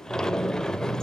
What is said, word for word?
(no speech)